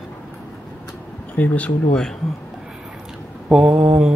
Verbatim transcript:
Kaya ba sulo eh. Pong